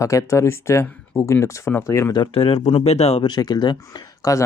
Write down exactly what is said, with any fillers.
paket var üstte. Bugünlük sıfır nokta yirmi dört veriyor. Bunu bedava bir şekilde kazan.